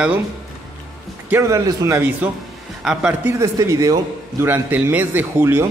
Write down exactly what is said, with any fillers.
Quiero darles un aviso. A partir de este video, durante el mes de julio,